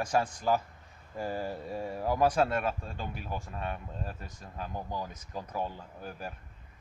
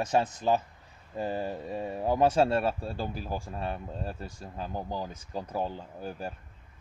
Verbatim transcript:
känsla. Ja, man känner att de vill ha sån här, sån här manisk kontroll över